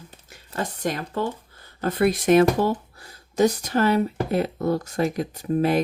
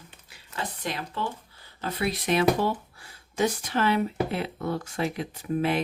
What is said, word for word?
a sample, a free sample. This time it looks like it's Meg